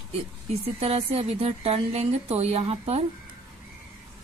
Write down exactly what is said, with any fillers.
इसी तरह से अब इधर टर्न लेंगे तो यहाँ पर